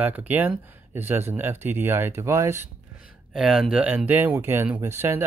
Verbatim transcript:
Back again, it says an F T D I device, and uh, and then we can we can send